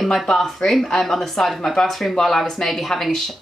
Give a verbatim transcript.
in my bathroom, um, on the side of my bathroom, while I was maybe having a sh